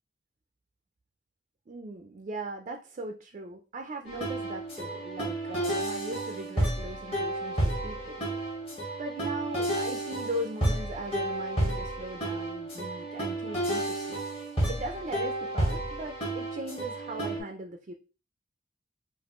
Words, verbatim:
Mm, yeah, that's so true. I have noticed that too. Like, uh, I used to regret losing patience with people. But now I see those moments as a reminder to slow down, breathe, and keep interested. It doesn't erase the past, but it changes how I handle the future.